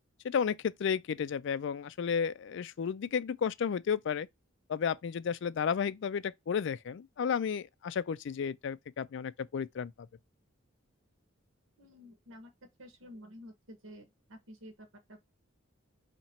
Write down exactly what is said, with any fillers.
সেটা অনেক ক্ষেত্রেই কেটে যাবে এবং আসলে এ শুরুর দিকে একটু কষ্ট হইতেও পারে। তবে আপনি যদি আসলে ধারাবাহিকভাবে এটা করে দেখেন, তাহলে আমি আশা করছি যে এটা থেকে আপনি অনেকটা পরিত্রাণ পাবেন। হুম, আমার কাছে আসলে মনে হচ্ছে যে আপনি যে ব্যাপারটা